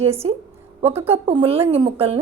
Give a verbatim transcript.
చేసి ఒక కప్పు ముల్లంగి ముక్కల్ని